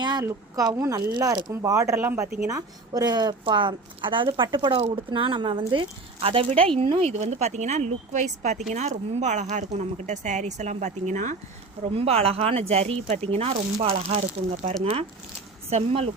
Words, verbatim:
லுக்காகவும் நல்லா இருக்கும். பார்டரெல்லாம் பார்த்திங்கன்னா ஒரு பா அதாவது பட்டுப்புடவை உடுத்துனா நம்ம வந்து அதை விட இன்னும் இது வந்து பார்த்திங்கன்னா லுக் வைஸ் பார்த்திங்கன்னா ரொம்ப அழகாக இருக்கும். நம்மக்கிட்ட சாரீஸ் எல்லாம் பார்த்திங்கன்னா ரொம்ப அழகான ஜரி பார்த்திங்கன்னா ரொம்ப அழகாக இருக்குங்க. பாருங்கள், செம்ம லுக்